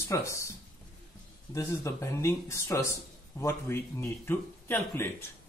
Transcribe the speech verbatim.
stress. This is the bending stress what we need to calculate.